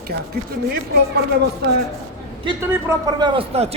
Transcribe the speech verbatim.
क्या कितनी प्रॉपर व्यवस्था है, कितनी प्रॉपर व्यवस्था है।